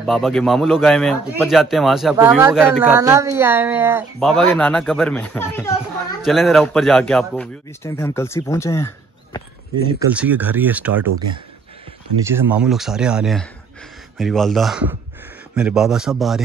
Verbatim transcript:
बाबा के मामू लोग आए हुए हैं, ऊपर जाते हैं, वहाँ से आपको व्यू वगैरह दिखाते हैं। भी आए हुए हैं बाबा के नाना कब्र में। चलें जरा ऊपर जाके आपको व्यू। इस टाइम पे हम कलसी पहुंचे हैं, ये कलसी के घर ये स्टार्ट हो गए, तो नीचे से मामू लोग सारे आ रहे हैं, मेरी वालदा मेरे बाबा सब आ रहे हैं।